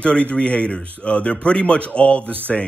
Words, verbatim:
thirty-three haters. Uh, they're pretty much all the same.